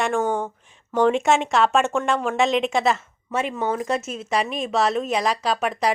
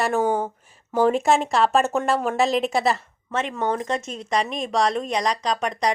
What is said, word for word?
తను మౌనికాని కాపాడకుండా ఉండలేడు కదా. మరి మౌనిక జీవితాన్ని బాలు ఎలా కాపాడతాడు?